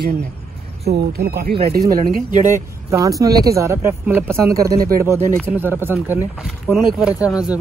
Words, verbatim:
ने सो थोड़ा काफ़ी वैराइटीज़ मिलणगे जेडे प्लांट्स में लेके ज़्यादा मतलब पसंद करते हैं, पेड़ पौधे नेचर में ज़्यादा पसंद करने, उन्होंने एक बार इत्थे आना